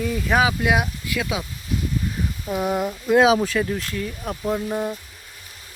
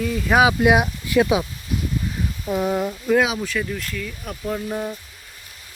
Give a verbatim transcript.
ह्या आपल्या शेतात वेळ अमावस्या दिवशी आपण